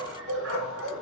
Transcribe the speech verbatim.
(no speech)